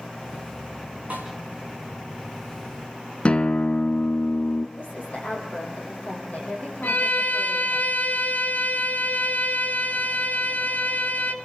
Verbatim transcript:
is the outgrowth of the fact that every